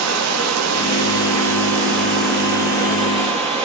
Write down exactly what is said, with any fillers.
(no speech)